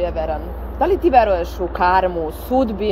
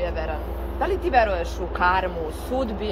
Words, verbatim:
Ja verujem. Da li ti veruješ u karmu, sudbi?